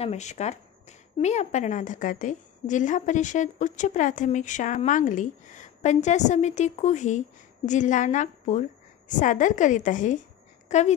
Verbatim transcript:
नमस्कार, मी अपर्णा धकाते, जिल्हा परिषद उच्च प्राथमिक शाळा मांगली, पंचायत समिती कुही, जिल्हा नागपूर सादर करीत आहे कविता